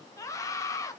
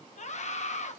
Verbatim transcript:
(no speech)